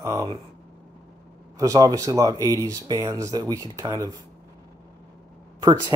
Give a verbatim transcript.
Um, there's obviously a lot of eighties bands that we could kind of pretend